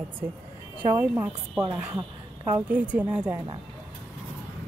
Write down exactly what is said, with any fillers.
আছে, সবাই মাস্ক পরা, কাউকেই চেনা যায় না।